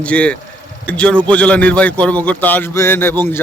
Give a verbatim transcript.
যে একজন উপজেলা নির্বাহী কর্মকর্তা আসবেন এবং